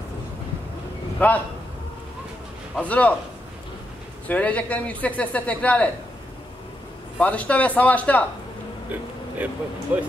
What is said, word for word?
Rahat. Hazır ol. Söyleyeceklerimi yüksek sesle tekrar et. Barışta ve savaşta.